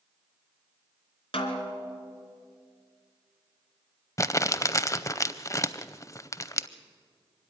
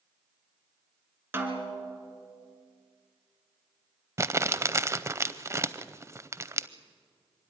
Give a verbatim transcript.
(no speech)